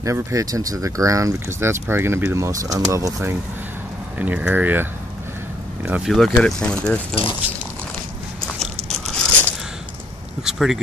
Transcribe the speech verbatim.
Never pay attention to the ground because that's probably going to be the most unlevel thing in your area. You know, if you look at it from a distance, looks pretty good.